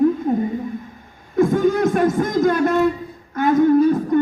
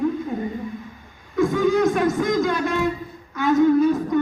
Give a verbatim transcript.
करेगा। इसीलिए सबसे ज्यादा आज उन्नीस को